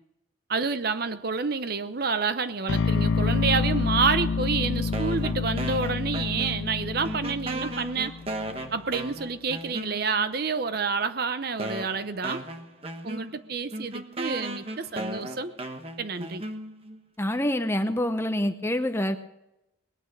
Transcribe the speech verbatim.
அதுவும் இல்லாம அந்த குழந்தைங்கள எவ்வளோ அழகா நீங்க வளர்க்குறீங்க. குழந்தையாவே மாறி போய் இந்த ஸ்கூல் விட்டு வந்த உடனேயே, "நான் இதெல்லாம் பண்ணேன். நீ என்ன பண்ண?" அப்படின்னு சொல்லி கேட்குறீங்க இல்லையா? அதுவே ஒரு அழகான ஒரு அழகு தான். உங்கள்ட்ட பேசியதுக்கு மிக்க சந்தோஷம். மிக்க நன்றி. நானே என்னுடைய அனுபவங்கள நீங்க கேள்விகள